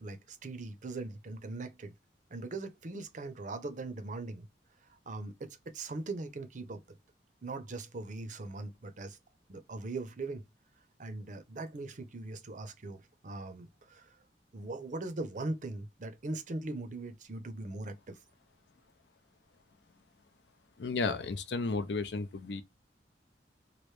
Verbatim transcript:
like steady, present, and connected. And because it feels kind rather than demanding, um, it's it's something I can keep up with, not just for weeks or months, but as the, a way of living. And uh, that makes me curious to ask you, um, what, what is the one thing that instantly motivates you to be more active? Yeah, instant motivation to be